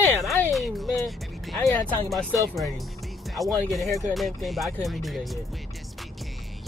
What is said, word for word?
Man, I ain't, man, I ain't had time to get myself ready. I wanted to get a haircut and everything, but I couldn't even do that yet.